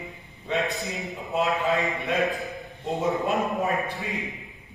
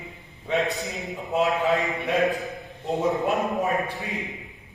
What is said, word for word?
vaccine apartheid led over one point three